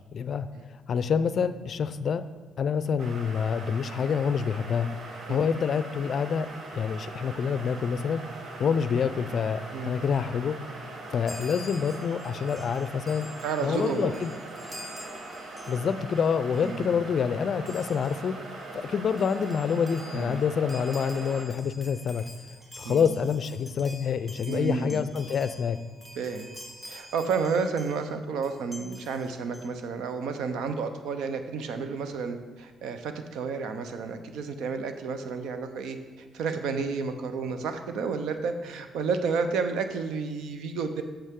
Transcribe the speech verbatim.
ليه بقى؟ علشان مثلًا الشخص ده أنا مثلًا ما قدّمليش حاجة هو مش بيحبها، فهو هيفضل قاعد طول القعدة يعني ش إحنا كلّنا بناكل مثلًا وهو مش بياكل، فأنا كده هاحرجه، فلازم برضه عشان أبقى عارف مثلًا فعلًا هو ظُلم برضه برضه. أكيد بالضبط كده آه، وغير كده برضه يعني أنا أكيد أصلًا عارفه، فأكيد برضه عندي المعلومة دي، يعني عندي مثلًا معلومة عنه إن هو ما بيحبش مثلًا السمك، فخلاص أنا مش هاجيب سمك نهائي، مش هاجيب أي حاجة إمم، أصلًا فيها أسماك. فاهم. آه فاهم، هو مثلًا مثلًا تقول هو أصلًا مش هاعمل سمك مثلًا أو مثلًا عنده أطفال يعني أكيد مش هاعمل له مثلًا آآ فتة كوارع مثلًا، أكيد لازم تعمل أكل مثلًا ليه علاقة إيه، فراخ بانيه، مكرونة، صح كده والّا أنت والّا أنت بقى بتعمل الأكل اللي بييجي قدامك؟